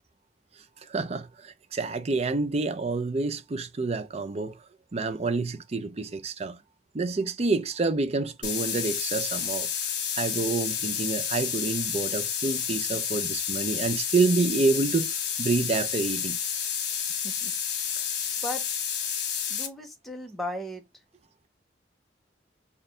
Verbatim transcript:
Exactly, and they always push to the combo. Ma'am, only sixty rupees extra. The sixty extra becomes two hundred extra somehow. I go home thinking I couldn't bought a full pizza for this money and still be able to breathe after eating. But do we still buy it?